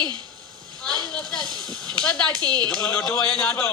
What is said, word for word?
ശ്രദ്ധാച്ചി ഞാൻ